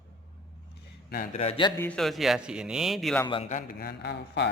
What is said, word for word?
Nah, derajat disosiasi ini dilambangkan dengan alfa.